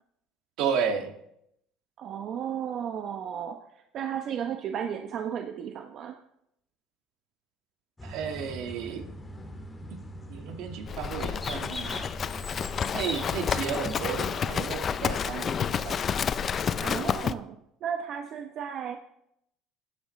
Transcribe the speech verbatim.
对，哦，那它是一个会举办演唱会的地方吗？诶，你那边举办过演唱会吗？可以可以结合很多地方，因为它两三个地方。哦，那它是在